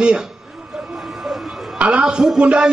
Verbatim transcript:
Alafu huku ndani